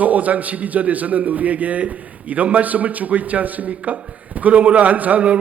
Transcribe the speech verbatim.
오 장 십이 절에서는 우리에게 이런 말씀을 주고 있지 않습니까? 그러므로 한 사람은